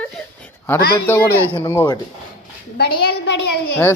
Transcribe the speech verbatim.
అటు పెడితే కూడా చేసిండు ఇంకొకటి బడియాలు బడియాలు